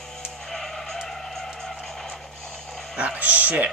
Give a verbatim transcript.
Ah, shit.